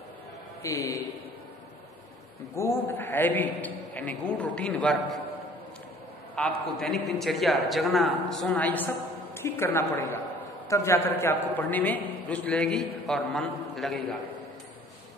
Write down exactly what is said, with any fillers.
a good habit यानी good routine work, आपको दैनिक दिनचर्या, जगना, सोना, ये सब ठीक करना पड़ेगा, तब जाकर के आपको पढ़ने में रुचि लगेगी और मन लगेगा।